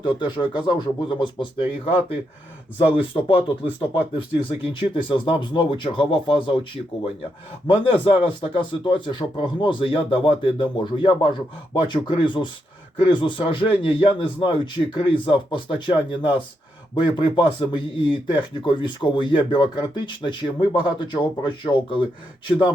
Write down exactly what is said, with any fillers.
То те, що я казав, що будемо спостерігати за листопад, от листопад не встиг закінчитися, нам знову чергова фаза очікування. Мене зараз така ситуація, що прогнози я давати не можу. Я бачу, бачу кризу, кризу сраження, я не знаю, чи криза в постачанні нас боєприпасами і технікою військовою є бюрократична, чи ми багато чого прощовкали, чи нам